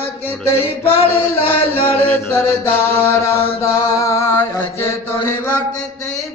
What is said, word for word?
कई पढ़ लड़ सरदारां दा अज तोहे वक्त